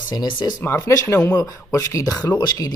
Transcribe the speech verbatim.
سي ان اس اس ما عرفناش حنا هما واش كيدخلوا واش كيديروا